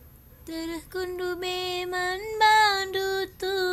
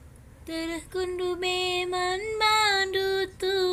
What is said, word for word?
Terus kundu be man bandu tu